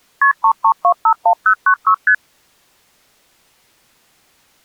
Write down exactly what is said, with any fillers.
(no speech)